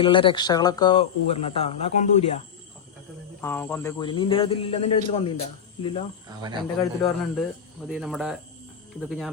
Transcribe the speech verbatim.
ഇതിലുള്ള രക്ഷകളൊക്കെ ഊരണം കേട്ടാ. ആ കൊന്ത ഊരിയാ? ആ കൊന്തയൊക്കെ ഊരി. നിന്റെ ഇതിലില്ല? നിന്റെ കഴുത്തിൽ കൊന്തയുണ്ടാ? ഇല്ലല്ലോ. എന്റെ കഴുത്തിൽ പറഞ്ഞിട്ടുണ്ട്. മതി നമ്മുടെ ഇതൊക്കെ ഞാൻ